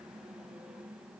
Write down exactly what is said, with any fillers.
(no speech)